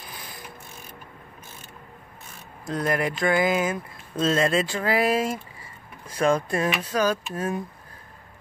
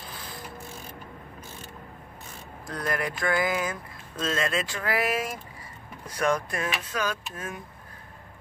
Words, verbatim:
Let it drain, let it drain. Something, something.